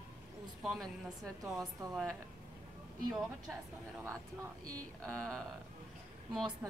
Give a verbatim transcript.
u spomen na sve to ostala je i ova česma, verovatno, i most na